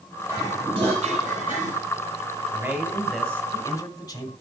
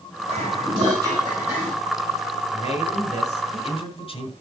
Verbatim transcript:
Rain invests to enter the chamber.